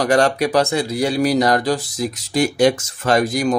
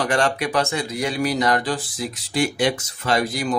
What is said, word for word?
अगर आपके पास है Realme Narzo sixty x five G